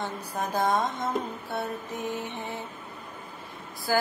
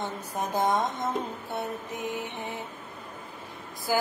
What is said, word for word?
सदा हम करते हैं।